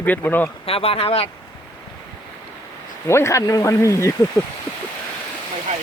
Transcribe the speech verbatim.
เบ็ดบ่เนาะห้าบาทห้าบาทโอ้ยคันมันมีอยู่ไม่ใช่